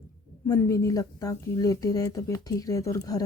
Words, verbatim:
मन भी नहीं लगता कि लेटे रहे, तबीयत ठीक रहे तो और घर